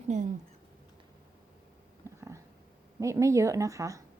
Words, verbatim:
หนึ่งนะคะไม่ไม่เยอะนะคะ